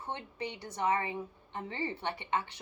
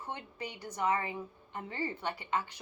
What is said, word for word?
could be desiring a move, like it actually